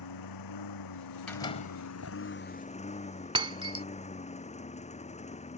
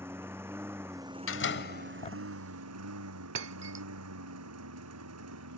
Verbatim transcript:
(no speech)